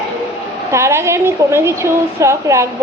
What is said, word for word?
তার আগে আমি কোনো কিছু স্টক রাখবো